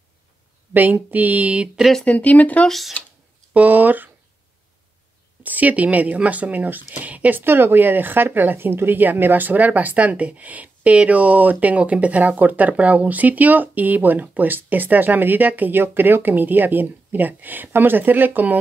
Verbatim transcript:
veintitrés centímetros por siete y medio más o menos. Esto lo voy a dejar para la cinturilla, me va a sobrar bastante, pero tengo que empezar a cortar por algún sitio y bueno, pues esta es la medida que yo creo que me iría bien. Mirad, vamos a hacerle como